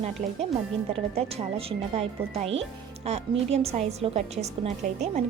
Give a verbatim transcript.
చేసుకున్నట్లయితే మగ్గిన తర్వాత చాలా చిన్నగా అయిపోతాయి. మీడియం సైజులో కట్ చేసుకున్నట్లయితే మనకి